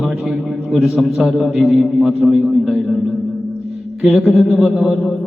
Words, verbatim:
ഭാഷയിൽ ഒരു സംസാര രീതിയും മാത്രമേ ഉണ്ടായിരുന്നുള്ളൂ. കിഴക്ക് നിന്ന് വന്നവർ